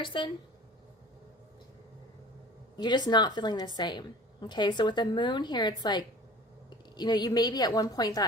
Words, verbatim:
person, you're just not feeling the same. Okay, so with the moon here, it's like, you know, you maybe at one point thought